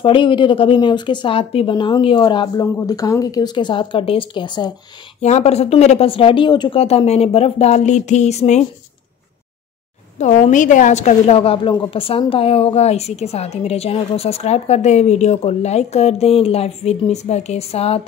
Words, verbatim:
पड़ी हुई थी, तो कभी मैं उसके साथ भी बनाऊंगी और आप लोगों को दिखाऊंगी कि उसके साथ का टेस्ट कैसा है। यहाँ पर सत्तू मेरे पास रेडी हो चुका था, मैंने बर्फ़ डाल ली थी इसमें। तो उम्मीद है आज का व्लॉग आप लोगों को पसंद आया होगा। इसी के साथ ही मेरे चैनल को सब्सक्राइब कर दें, वीडियो को लाइक कर दें लाइफ विद मिसबा के साथ।